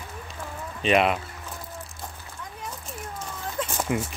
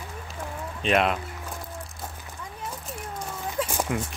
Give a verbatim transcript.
Yeah.